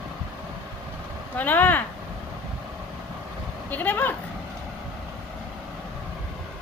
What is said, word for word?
मानवा इकडे बघ.